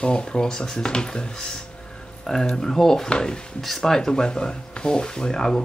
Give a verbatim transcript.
thought processes with this. Um, and hopefully, despite the weather, hopefully I will